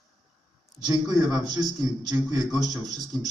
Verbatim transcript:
Dziękuję wam wszystkim, dziękuję gościom, wszystkim